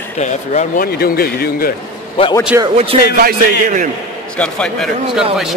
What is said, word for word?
Okay, after round one, you're doing good. You're doing good. What, what's your What's your advice that you're giving him? He's got to fight better. He's got to fight.